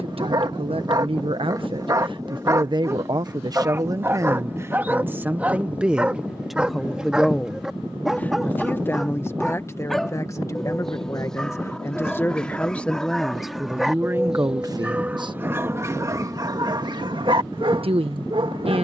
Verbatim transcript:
to tuck to collect a meager outfit before they were off with a shovel and pan and something big to hold the goal. A few families packed their effects into emigrant wagons and deserted house and lands for the luring gold fields. Doing and